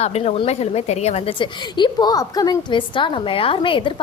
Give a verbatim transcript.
அப்படின்ற உண்மைகளுமே தெரிய வந்துச்சு. இப்போ அப்கமிங் ட்விஸ்டா நம்ம யாருமே எதிர்பார்க்க